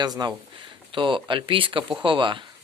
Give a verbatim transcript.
Я знав. То альпійська пухова.